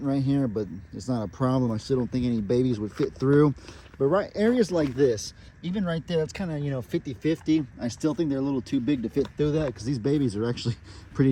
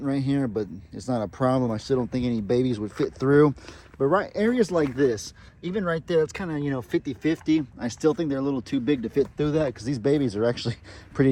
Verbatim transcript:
right here, but it's not a problem. I still don't think any babies would fit through. But right areas like this, even right there, it's kind of, you know, fifty fifty. I still think they're a little too big to fit through that, because these babies are actually pretty